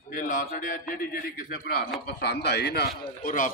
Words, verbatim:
ਇਹ ਲਾ ਛੜਿਆ। ਜਿਹੜੀ ਜਿਹੜੀ ਕਿਸੇ ਭਰਾ ਨੂੰ ਪਸੰਦ ਆਈ ਨਾ ਉਹ